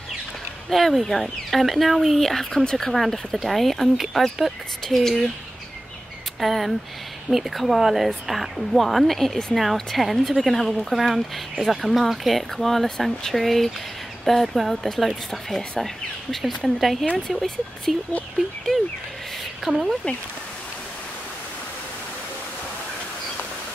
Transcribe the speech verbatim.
There we go. Um, now we have come to Kuranda for the day. I'm, I've booked to um, meet the koalas at one. It is now ten, so we're going to have a walk around. There's like a market, koala sanctuary, bird world. There's loads of stuff here, so I'm just going to spend the day here and see what we see, see what we do. Come along with me.